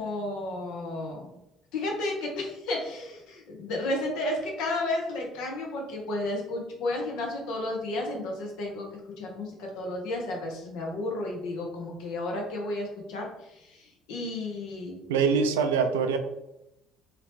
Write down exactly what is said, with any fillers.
Oh, fíjate que de reciente es que cada vez le cambio porque, pues, escuch voy al gimnasio todos los días, entonces tengo que escuchar música todos los días, y a veces me aburro y digo como que, ¿ahora qué voy a escuchar? Y Playlist aleatoria.